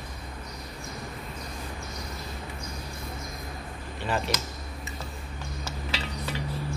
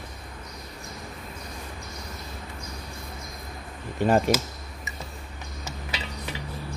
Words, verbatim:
Ulitin natin.